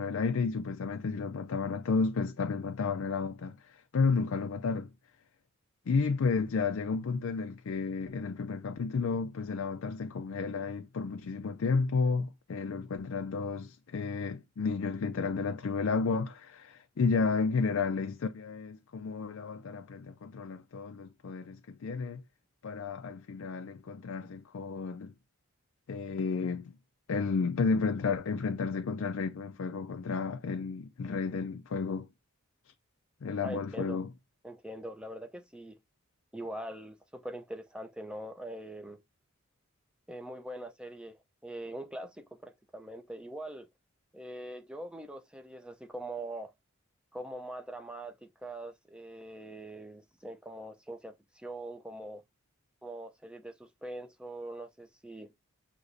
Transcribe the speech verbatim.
el aire y supuestamente si los mataban a todos, pues también mataban al Avatar, pero nunca lo mataron. Y pues ya llega un punto en el que en el primer capítulo pues el Avatar se congela ahí por muchísimo tiempo, eh, lo encuentran dos eh, niños literal de la tribu del agua y ya en general la historia es cómo el Avatar aprende a controlar todos los poderes que tiene para al final encontrarse con eh, el, pues enfrentar, enfrentarse contra el Reino de Fuego, contra el, el Rey del Fuego, el Ah, Amo del entiendo, Fuego. entiendo. La verdad que sí, igual, súper interesante, ¿no? Em, eh, muy buena serie, eh, un clásico prácticamente. Igual, eh, yo miro series así como, como más dramáticas, eh, sé, como ciencia ficción, como, como series de suspenso, no sé si...